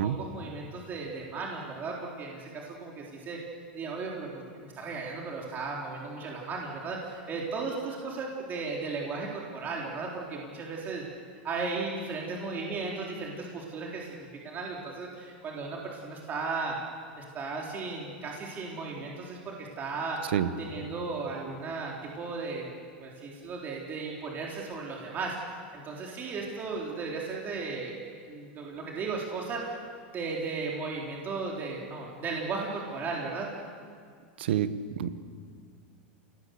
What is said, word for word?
pocos movimientos de, de manos, ¿verdad? Porque en ese caso como que sí se diga, oye, pero me está regañando, pero está moviendo mucho las manos, ¿verdad? Eh, todo esto es cosa de, de lenguaje corporal, ¿verdad? Porque muchas veces hay diferentes movimientos, diferentes posturas que significan algo. Entonces, cuando una persona está, está sin, casi sin movimientos es porque está Sí, teniendo algún tipo de, pues, sí, decirlo, de, de imponerse sobre los demás. Entonces, sí, esto debería ser de, lo, lo que te digo, es cosa de, de movimiento, de, no, de lenguaje corporal, ¿verdad? sí.